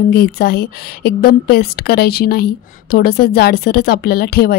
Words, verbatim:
घ्यायचं आहे, एकदम पेस्ट करायची नाही, थोडंसं जाडसरच आपल्याला ठेवायचं